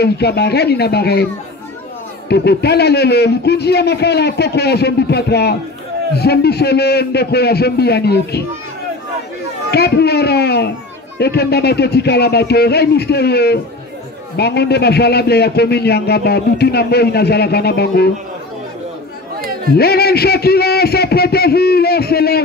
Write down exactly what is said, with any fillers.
Kabarani na barem. Tokotala lelo lukunji ya makala koko ya Zombi Patra. Zombi solo ndoko ya Zombi Yannick. Kapuara ekenda batotika la bato Ray Mysterio. Bangonde ba falable ya commune ya Ngaba Butuna Moi na zalaka na bango. Laurent Shakira s'apprête à vous, c'est